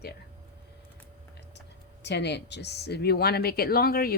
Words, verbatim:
there at ten inches. If you want to make it longer, you